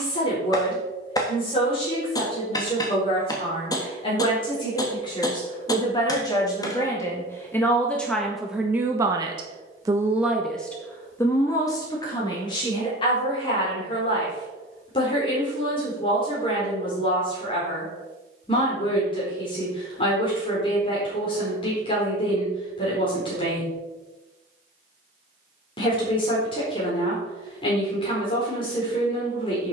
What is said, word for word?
said it would, and so she accepted Mister Bogart's arm and went to see the pictures with a better judge than Brandon in all the triumph of her new bonnet, the lightest, the most becoming she had ever had in her life. But her influence with Walter Brandon was lost forever. "My word, Dick," he said, "I wished for a barebacked horse in a deep gully then, but it wasn't to be. You have to be so particular now, and you can come as often as Sir Ferdinand will let you."